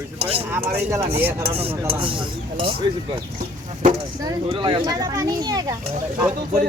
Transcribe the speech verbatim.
আমার এই জ্বালা নিয়ে কারণ জ্বালা হ্যালো ওই সুপার ওরে লাগা পানি নিয়ে আগে